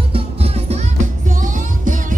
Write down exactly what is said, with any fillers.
(no speech)